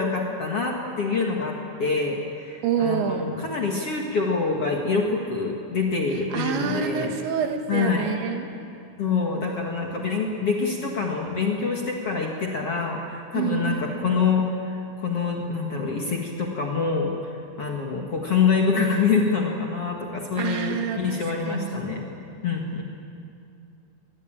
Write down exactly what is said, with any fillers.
よかったなっていうのがあって、あのかなり宗教が色濃く出ているので、そうですよね、はい、そうだからなんか歴史とかの勉強してから行ってたら、多分なんかこの、うん、このなんだろう遺跡とかもあのこう感慨深く見れたのかなとか、そういう印象ありましたね。